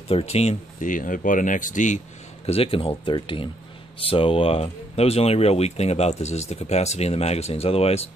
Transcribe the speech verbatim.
thirteen. I bought an X D because it can hold thirteen. So uh, that was the only real weak thing about this, is the capacity in the magazines. Otherwise,